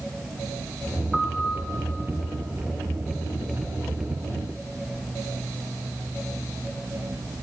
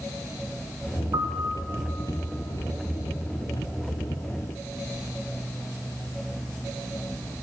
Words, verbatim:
(no speech)